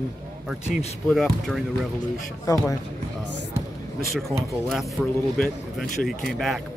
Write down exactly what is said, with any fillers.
Our team split up during the revolution. Oh, wow. uh, Mister Cojuangco left for a little bit. Eventually he came back.